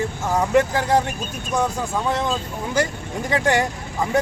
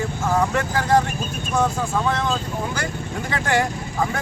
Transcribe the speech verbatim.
అంబేద్కర్ గారిని గుర్తించుకోవాల్సిన సమయం ఉంది. ఎందుకంటే అంబేద్కర్